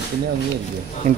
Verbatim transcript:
പിന്നെ ഒന്നുമില്ല.